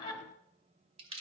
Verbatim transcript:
(no speech)